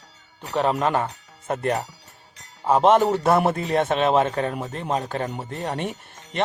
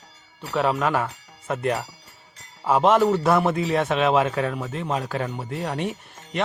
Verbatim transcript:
तुकाराम नाना सध्या आबालवृद्धामधील या सगळ्या वारकऱ्यांमध्ये माळकऱ्यांमध्ये आणि या